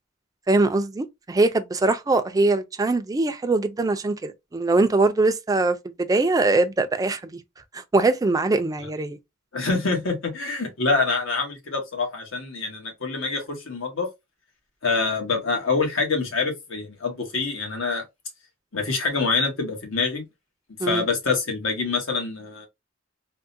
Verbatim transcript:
فاهم قصدي؟ فهي كانت بصراحة هي الchannel دي حلوة جدًا عشان كده، يعني لو أنت برضه لسه في البداية ابدأ بقى يا حبيب وهات المعالق المعيارية. لأ أنا أنا هاعمل كده بصراحة، عشان يعني أنا كل ما آجي أخش المطبخ آآ بابقى أول حاجة مش عارف يعني أطبخ إيه، يعني أنا ما فيش حاجة معيّنة بتبقى في دماغي، إمم. فباستسهل باجيب مثلًا